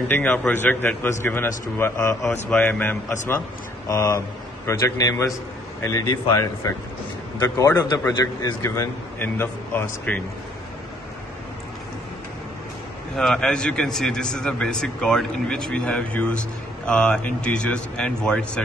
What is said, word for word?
Presenting our project that was given us to uh, us by Ma'am Asma. Uh, project name was L E D fire effect. The code of the project is given in the uh, screen. Uh, as you can see, this is the basic code in which we have used uh, integers and void set.